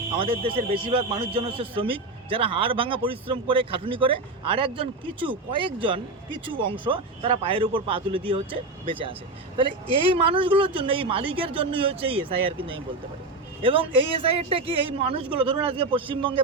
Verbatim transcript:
আমাদের দেশের বেশিরভাগ মানুষজন হচ্ছে শ্রমিক, যারা হাড় ভাঙা পরিশ্রম করে খাটুনি করে, আর একজন কিছু কয়েকজন কিছু অংশ তারা পায়ের উপর পা তুলে দিয়ে হচ্ছে বেঁচে আসে। তাহলে এই মানুষগুলোর জন্য, এই মালিকের জন্যই হচ্ছে এই এসআইআর কিন্তু আমি বলতে পারি। এবং এই এসআইআরটা কি এই মানুষগুলো, ধরুন আজকে পশ্চিমবঙ্গে